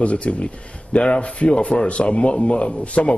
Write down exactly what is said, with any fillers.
positively. There are few of us, or more, more, some of